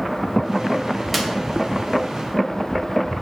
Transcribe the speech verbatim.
(no speech)